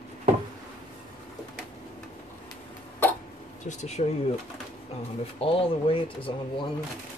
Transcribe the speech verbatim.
just to show you um, if all the weight is on one